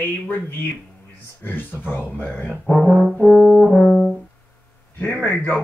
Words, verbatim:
Reviews. Here's the problem, Marion. He may go